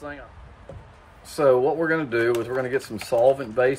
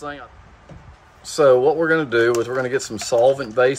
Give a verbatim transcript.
thing up. So what we're going to do is we're going to get some solvent base